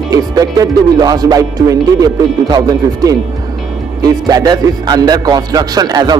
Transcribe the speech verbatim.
expected to be launched by twentieth April two thousand fifteen. Its status is under construction as of